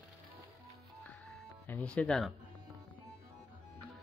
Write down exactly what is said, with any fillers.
何してたの？